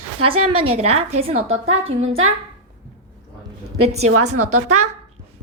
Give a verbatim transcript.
다시 한번 얘들아, that은 어떻다? 뒷문장? 그치, what은 어떻다?